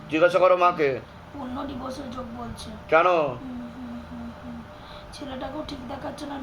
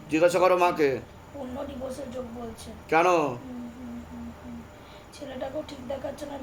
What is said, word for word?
জিজ্ঞাসা করো মাকে। পূর্ণ ডিভোর্সের যোগ বলছে। কেন? ছেলেটাকেও ঠিক দেখাচ্ছে না।